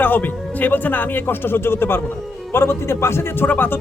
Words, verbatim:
হবে। সে বলছে না, আমি এই কষ্ট সহ্য করতে পারবো না। পরবর্তীতে পাশে যে ছোট পাথর